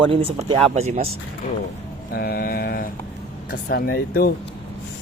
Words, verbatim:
Ini seperti apa sih Mas? Oh, eh, kesannya itu